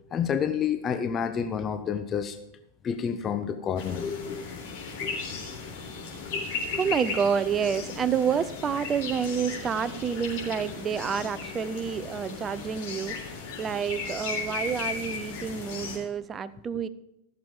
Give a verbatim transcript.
And suddenly I imagine one of them just peeking from the corner. Oh my god, yes. And the worst part is when you start feeling like they are actually uh, judging you. Like, uh, why are you eating noodles at two